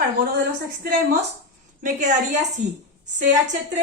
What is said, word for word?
carbono de los extremos, me quedaría así, C H tres